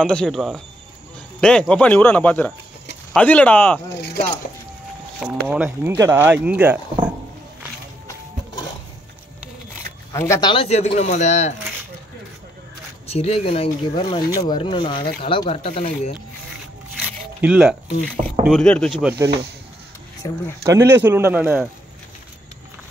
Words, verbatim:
அந்த சைடுடா டேய் வப்பா நீ ஊரா நான் பாத்துறேன் அது இல்லடா இங்க அம்மானே இங்கடா இங்க அங்க தான சேதுக்கணும் மொத சரியாக நான் இங்க பாரு நான் இன்னும் வரணும் நான் அத கலவு கரெக்ட்டா தான இது இல்ல நீ ஒரு இத எடுத்து வச்சு பாரு தெரியும் கண்ணிலே சொல்லுடா நானே